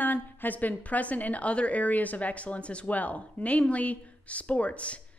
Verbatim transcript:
has been present in other areas of excellence as well, namely sports.